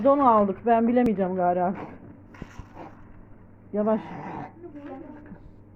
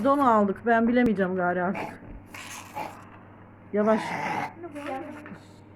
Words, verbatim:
Biz onu aldık. Ben bilemeyeceğim gari artık. Yavaş.